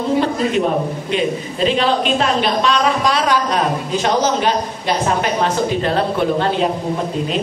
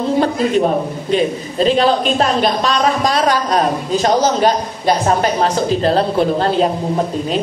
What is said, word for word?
mumet iki wae. Nggih. Jadi kalau kita enggak parah-parah, nah, insya Allah enggak enggak sampai masuk di dalam golongan yang mumet ini.